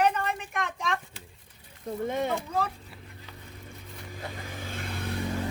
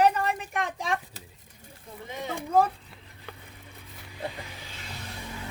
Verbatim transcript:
น้อยไม่กล้าจับส่งเลยส่งรถ